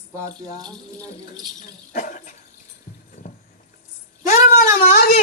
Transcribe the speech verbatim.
திருமணமாகி